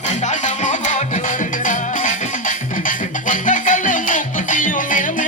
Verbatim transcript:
கொண்டாட்டமா போட்டு வருகிறார்.